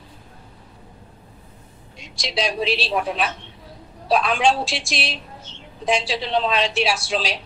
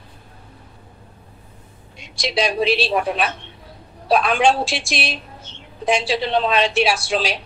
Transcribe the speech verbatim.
চিন্তাঘড়িরই ঘটনা। তো আমরা উঠেছি ধ্যান চৈতন্য মহারাজজির আশ্রমে।